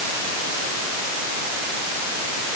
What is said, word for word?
(no speech)